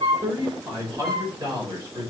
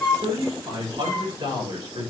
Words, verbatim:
thirty-five hundred dollars for